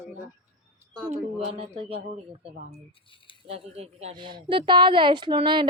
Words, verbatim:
তাড়াতাড়ি তো গিয়া হড়ি গেছে বাঙালি রাখি গাড়ি আর তো তাজ আসলো না।